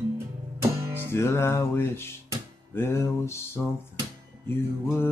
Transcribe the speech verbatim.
Still I wish there was something you would